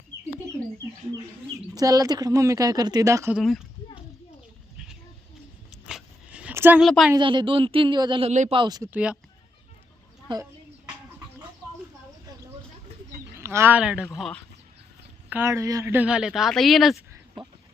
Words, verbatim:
चला तिकडं मम्मी काय करते दाखवा तुम्ही. चांगलं पाणी झालंय, दोन तीन दिवस झालं लय पाऊस येतो या. आला ढग, हो काढ यार ढग आले तर आता येईनच.